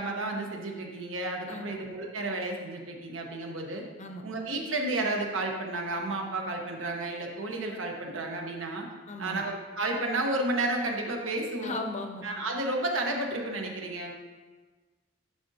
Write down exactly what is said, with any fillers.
தான் வந்து செஞ்சுட்டு இருக்கீங்க. அதுக்கப்புறம் இது முழு நேர வேலையா செஞ்சுட்டு இருக்கீங்க அப்படிங்கும்போது, ஆமா. உங்க வீட்ல இருந்து யாராவது கால் பண்ணாங்க, அம்மா, அப்பா கால் பண்றாங்க, இல்ல தோழிகள் கால் பண்றாங்க அப்படின்னா, அ ஆமா. நம்ம கால் பண்ணா ஒரு மணி நேரம் கண்டிப்பா பேசுவோம். ஆமாமா. அ அது ரொம்ப தடைப்பட்டுருக்குன்னு நெனைக்கிறீங்க?